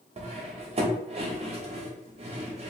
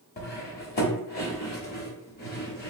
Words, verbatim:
(no speech)